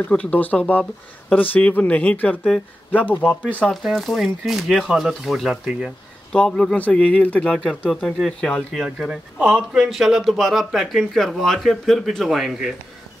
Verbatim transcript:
कुछ दोस्त अहबाब रिसीव नहीं करते, जब वापस आते हैं तो इनकी ये हालत हो जाती है। तो आप लोगों से यही इल्तिजा करते होते हैं कि ख्याल किया करें। आपको इंशाल्लाह दोबारा पैकिंग करवा के फिर भिजवाएंगे।